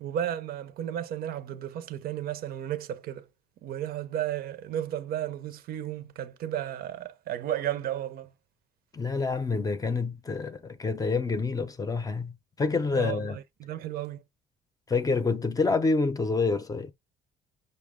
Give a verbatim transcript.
وبقى ما كنا مثلا نلعب ضد فصل تاني مثلا ونكسب كده، ونقعد بقى نفضل بقى نغيظ فيهم، كانت بتبقى اجواء جامده أوي والله. لا لا يا عم، ده كانت كانت ايام جميله بصراحه يعني. فاكر اه والله، كلام حلو قوي. فاكر كنت بتلعب ايه وانت صغير صحيح؟